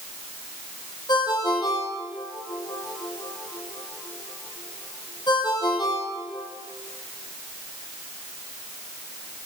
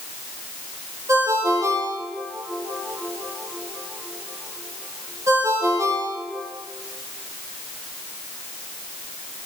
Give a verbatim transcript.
(no speech)